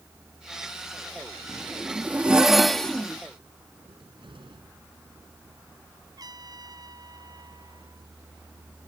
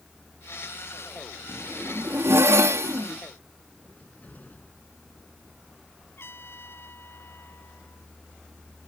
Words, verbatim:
(no speech)